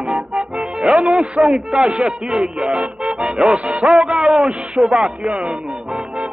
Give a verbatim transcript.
Eu não sou um cajetilha, eu sou gaúcho vaquiano.